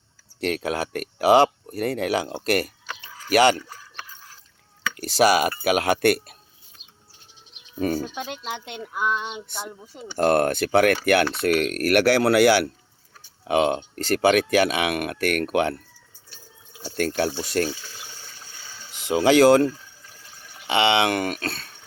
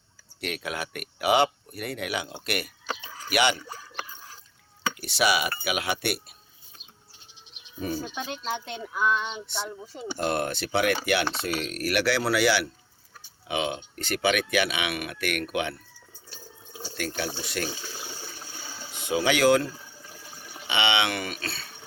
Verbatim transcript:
Okay, kalahati. Up, hinay-hinay lang. Okay. Yan. Isa at kalahati. Hmm. Separate natin ang kalbusin. Oh, separate yan. So, ilagay mo na yan. Oh, i-separate yan ang ating kuan. Ating kalbusing. So, ngayon, ang